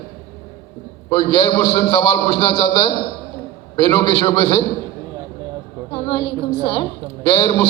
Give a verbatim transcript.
कोई गैर मुस्लिम सवाल पूछना चाहता है बहनों के शोबे से? अस्सलाम वालेकुम सर। गैर